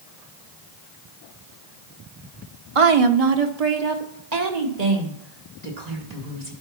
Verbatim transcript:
I am not afraid of anything, declared the woozy.